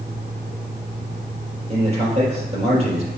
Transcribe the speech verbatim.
In the tropics, the margin is